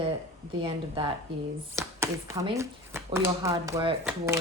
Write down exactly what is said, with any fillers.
the, the end of that is, is coming, or your hard work towards